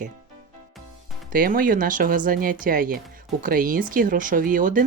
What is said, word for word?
Темою нашого заняття є українські грошові одиниці.